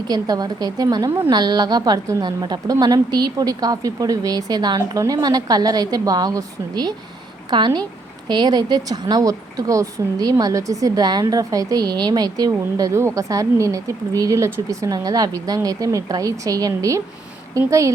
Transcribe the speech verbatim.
ఇంతవరకు అయితే మనము నల్లగా పడుతుంది అనమాట. అప్పుడు మనం టీ పొడి కాఫీ పొడి వేసే దాంట్లోనే మన కలర్ అయితే బాగా వస్తుంది, కానీ హెయిర్ అయితే చాలా ఒత్తుగా వస్తుంది. మళ్ళీ వచ్చేసి డాండ్రఫ్ అయితే ఏమైతే ఉండదు. ఒకసారి నేనైతే ఇప్పుడు వీడియోలో చూపిస్తున్నాను కదా, ఆ విధంగా అయితే మీరు ట్రై చేయండి. ఇంకా